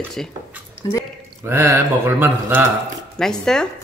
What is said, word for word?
그치? 근데 왜 먹을만 하다. 맛있어요?